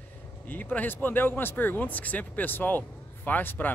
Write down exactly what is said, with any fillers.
E para responder algumas perguntas que sempre o pessoal faz para